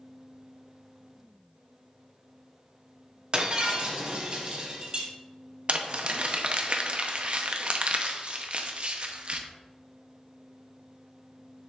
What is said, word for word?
(no speech)